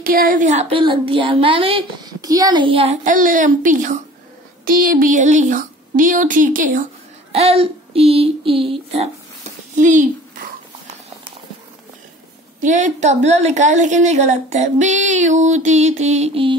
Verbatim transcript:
क्या यहाँ पे लग दिया, मैंने किया नहीं है। एल एम पी हो, T A B L E हो, डी ओ ठीक है हो, L E E F leap. ये तबला लिखा है लेकिन ये गलत है। B U T T E